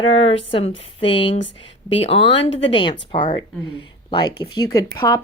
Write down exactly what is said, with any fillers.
what are some things beyond the dance part? Mm-hmm. Like if you could pop